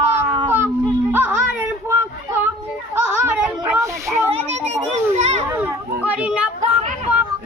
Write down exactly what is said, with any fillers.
আহারের পক্ষ আহারের পক্ষ করি না